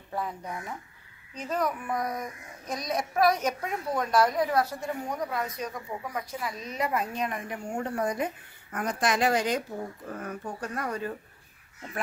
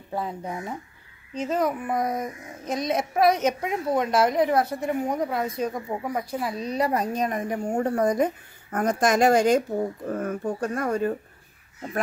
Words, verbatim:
പ്ലാന്റാണ്. ഇത് എല്ലാ എപ്പോഴും എപ്പോഴും പൂവുണ്ടാവില്ല, ഒരു വർഷത്തിൽ മൂന്ന് പ്രാവശ്യമൊക്കെ പൂക്കും. പക്ഷെ നല്ല ഭംഗിയാണ്. അതിൻ്റെ മൂട് മുതൽ അങ്ങ് തല വരെ പൂ പൂക്കുന്ന ഒരു